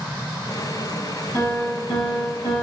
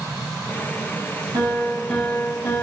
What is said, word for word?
(no speech)